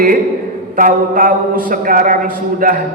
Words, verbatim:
Tahu-tahu sekarang sudah